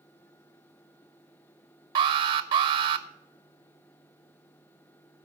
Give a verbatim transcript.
(no speech)